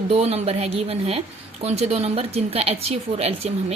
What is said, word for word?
दो नंबर है गिवन है, कौन से दो नंबर जिनका H C F four LCM हमें